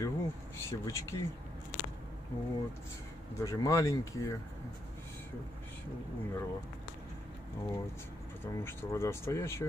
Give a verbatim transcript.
Все бычки, вот, даже маленькие, все, все умерло, вот, потому что вода стоячая.